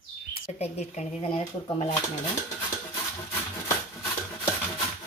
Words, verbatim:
ತೆಗೆದಿಟ್ಕೊಂಡಿದ್ದೆ ಇದನ್ನೆಲ್ಲ ತುರ್ಕೊಂಬಲ್ಲ ಹಾಕ್ಮೇಲೆ